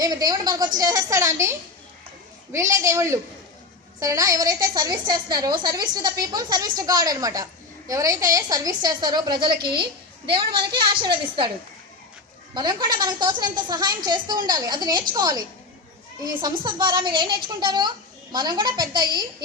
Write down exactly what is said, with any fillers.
ఏమి దేవుడు మనకు వచ్చి చేసేస్తాడా అండి? వీళ్ళే దేవుళ్ళు, సరేనా? ఎవరైతే సర్వీస్ చేస్తున్నారో, service to the people, service to God అనమాట. ఎవరైతే సర్వీస్ చేస్తారో ప్రజలకి, దేవుడు మనకి ఆశీర్వదిస్తాడు. మనం కూడా మనకు తోచినంత సహాయం చేస్తూ ఉండాలి, అది నేర్చుకోవాలి. ఈ సంస్థ ద్వారా మీరు ఏం నేర్చుకుంటారు? మనం కూడా పెద్ద